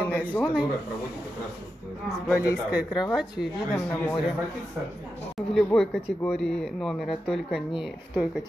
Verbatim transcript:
зоной с балийской кроватью и видом на море. В любой категории номера, только не в той категории.